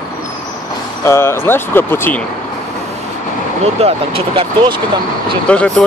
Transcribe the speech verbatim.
А, знаешь, что такое путин? Ну да, там что-то картошка, там что-то...